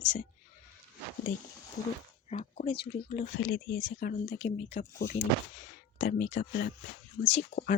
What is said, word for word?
আছে। দেখি পুরো রাগ করে চুড়িগুলো ফেলে দিয়েছে কারণ তাকে মেকআপ করিনি, তার মেকআপ লাগবে। বলছি আর